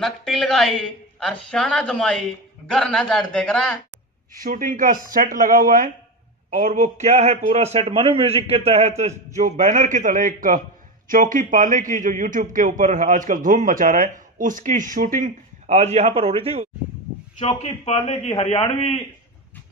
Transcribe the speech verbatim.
नकटी लगाई और शाना जमाई घर ना जाट देख रहा है। शूटिंग का सेट लगा हुआ है और वो क्या है पूरा सेट, मनु म्यूजिक के तहत जो बैनर की तरह एक चौकी पाले की जो यूट्यूब के ऊपर आजकल धूम मचा रहा है, उसकी शूटिंग आज यहाँ पर हो रही थी। चौकी पाले की हरियाणवी